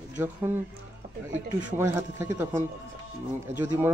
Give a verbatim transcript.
যখন একটু সময় হাতে থাকে তখন যদি মনে